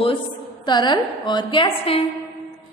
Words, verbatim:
ठोस, तरल और गैस हैं।